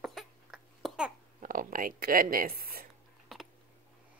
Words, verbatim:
Oh my goodness.